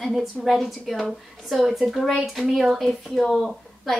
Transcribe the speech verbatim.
and it's ready to go. So it's a great meal if you're like